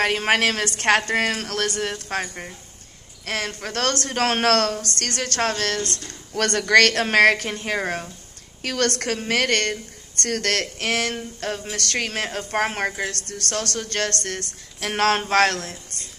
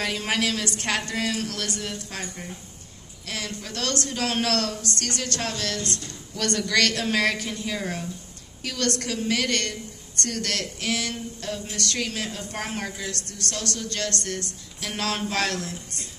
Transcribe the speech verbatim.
My name is Catherine Elizabeth Pfeiffer, and for those who don't know, Cesar Chavez was a great American hero. He was committed to the end of mistreatment of farm workers through social justice and nonviolence.